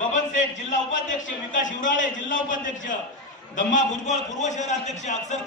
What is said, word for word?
बबन सेठ जिल्हा उपाध्यक्ष, विकास शिवराळे जिल्हा उपाध्यक्ष, दम्मा भुजबळ पूर्व शहराध्यक्ष, अक्षर